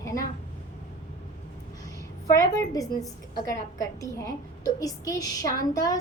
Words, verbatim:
है ना। Forever business अगर आप करती हैं तो इसके शानदार